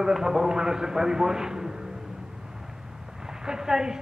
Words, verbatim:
δεν θα μπορούμε να σε παρηγορήσουμε.